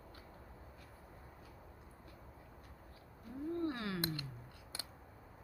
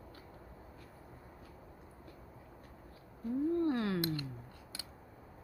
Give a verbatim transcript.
Mmm.